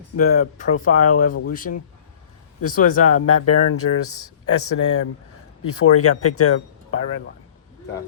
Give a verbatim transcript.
the profile evolution. This was uh, Matt Behringer's S and M before he got picked up by Redline.